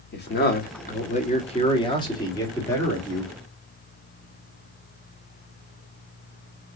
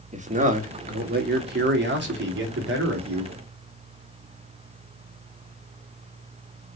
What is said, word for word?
If not, don't let your curiosity get the better of you.